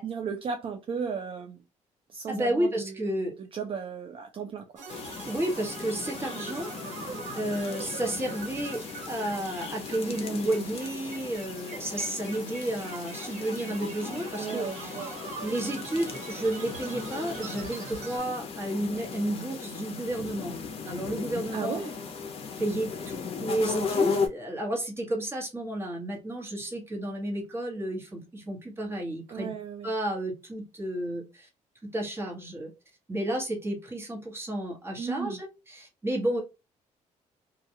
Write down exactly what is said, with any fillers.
tenir le cap un peu, heu, Ah sans bah oui, avoir parce de que de job, heu, à temps plein, quoi. oui, parce que cet argent, heu, ça servait à à payer mon loyer, heu, ça ça m'aidait à subvenir à mes besoins parce que les études, je ne les payais pas, j'avais le droit à une à une bourse du gouvernement. Alors le Ah gouvernement ouais? payait toutes mes études. Alors c'était comme ça à ce moment-là, hein. Maintenant, je sais que dans la même école, heu, ils font ils font plus pareil. Ils Ouais, prennent ouais, ouais. pas, heu, tout, heu, tout à charge. Mais là, c'était pris cent pour cent à charge. Mmh. Mais bon